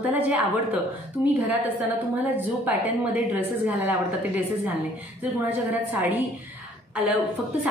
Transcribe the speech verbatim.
त्याला जे आवडतं, तुम्ही घरात असताना तुम्हाला जो पॅटर्नमध्ये ड्रेसेस घालायला आवडतात ते ड्रेसेस घालणे. जर कुणाच्या घरात साडी आलं, फक्त